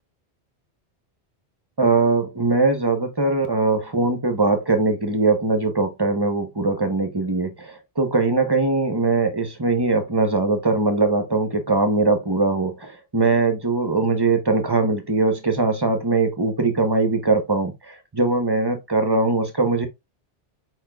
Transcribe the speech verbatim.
अ, मैं ज़्यादातर अ, फ़ोन पे बात करने के लिए अपना जो टॉक टाइम है वो पूरा करने के लिए, तो कहीं न कहीं मैं इसमें ही अपना ज़्यादातर मन लगाता हूँ कि काम मेरा पूरा हो। मैं जो मुझे तनख़्वाह मिलती है उसके साथ-साथ मैं एक ऊपरी कमाई भी कर पाऊँ। जो मैं मेहनत कर रहा हूँ उसका मुझे